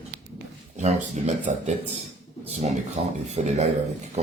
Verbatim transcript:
J'aimerais aussi de mettre sa tête sur mon écran et faire des lives avec.